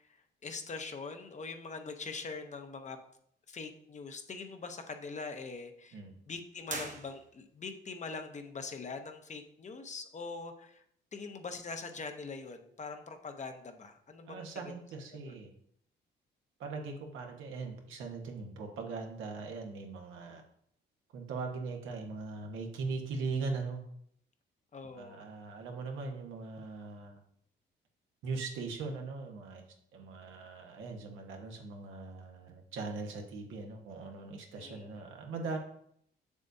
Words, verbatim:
istasyon o yung mga nagshi-share ng mga fake news, tingin mo ba sa kanila, eh, Hmm. biktima lang bang biktima lang din ba sila ng fake news o tingin mo ba sinasadya nila yun, parang propaganda ba? Ano Ah, bang tingin sa'kin mo sa kasi, gano'n? palagay ko para diyan ayan isa na diyan yung propaganda, ayan may mga kung tawagin nga ika, yung mga may kinikilingan ano. Mga Oo. alam mo naman yung mga news station ano, yung mga yung mga ayan sa mga lalo sa mga channel sa T-V ano, kung ano-anong istasyon Hmm. na mada